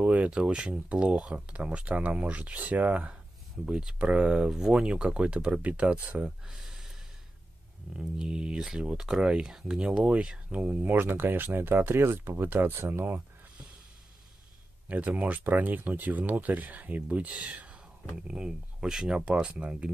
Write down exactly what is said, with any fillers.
то это очень плохо, потому что она может вся быть про вонью какой-то пропитаться. И если вот край гнилой, ну, можно, конечно, это отрезать, попытаться, но это может проникнуть и внутрь, и быть, ну, очень опасно.